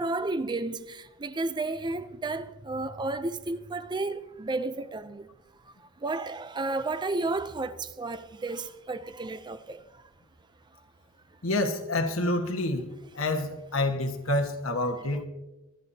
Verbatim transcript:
all Indians, because they have done uh, all these things for their benefit only. What uh, what are your thoughts for this particular topic? Yes, absolutely. As I discussed about it,